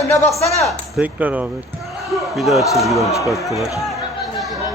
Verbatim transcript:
Ne baksana. Tekrar Ahmet. Bir daha çizgiden çıkarttılar.